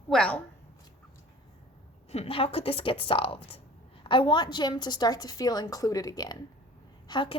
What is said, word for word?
Well, how could this get solved? I want Jim to start to feel included again. How can